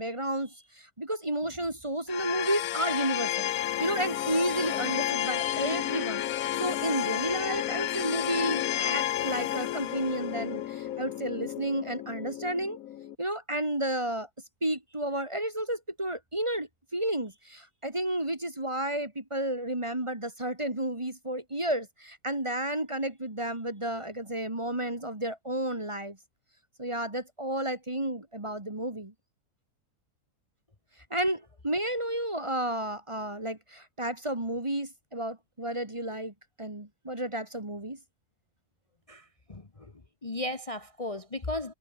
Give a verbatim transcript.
backgrounds, because emotion source in the movies are universal, you know, that's easily understood by everyone. So in daily life, I would say movie act like a companion, then I would say listening and understanding, you know, and uh, speak to our, and it's also speak to our inner feelings. I think which is why people remember the certain movies for years and then connect with them with the, I can say, moments of their own lives. So yeah, that's all I think about the movie. And may I know you uh, uh like types of movies, about what did you like and what are the types of movies? Yes, of course, because